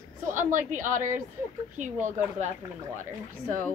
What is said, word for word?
So unlike the otters, he will go to the bathroom in the water. So